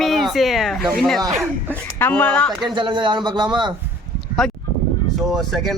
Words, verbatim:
Piece winner நம்ம தான் second challenge யாரும் பார்க்கலாமா? So second